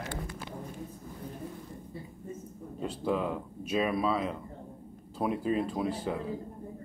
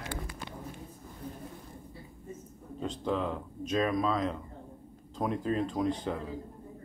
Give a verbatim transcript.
Just uh, Jeremiah twenty-three and twenty-seven.